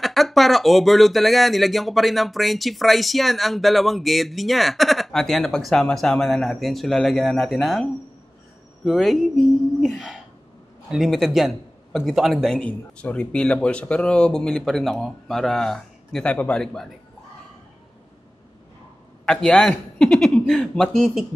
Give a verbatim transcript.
At para overload talaga, nilagyan ko pa rin ng Frenchy fries yan, ang dalawang gedli niya. At yan, napagsama-sama na natin. So lalagyan na natin ng gravy. Unlimited yan pag dito ka nag-dine in. So refillable siya, pero bumili pa rin ako para hindi tayo pabalik-balik. At yan, matitik